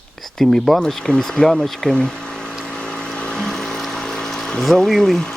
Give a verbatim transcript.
з тими баночками, скляночками. Залили